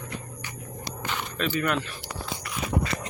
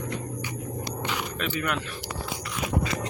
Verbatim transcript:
এই বিমান